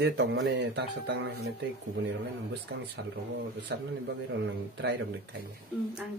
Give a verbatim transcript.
tong mana tang setang mana teh kubun itu lah nembus kami salro besar nih bagai orang try dong dekai.